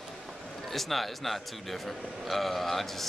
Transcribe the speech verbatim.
It's not. It's not too different. Uh, I just